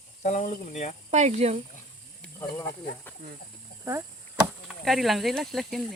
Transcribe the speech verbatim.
Assalamualaikum nih ya. Baik, Jeng. Hah? Kari langsung jelas-jelas ini.